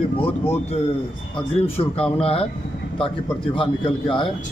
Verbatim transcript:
बहुत बहुत अग्रिम शुभकामना है ताकि प्रतिभा निकल के आए।